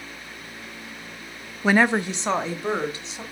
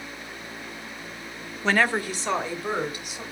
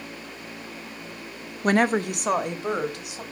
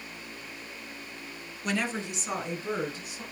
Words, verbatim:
Whenever he saw a bird, so